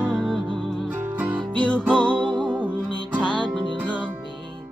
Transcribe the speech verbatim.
You hold me tight when you love me.